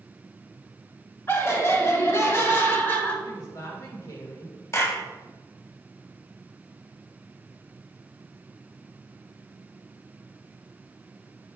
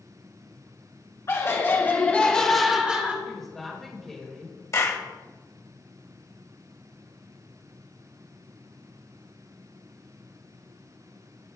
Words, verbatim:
Who's that in Gary?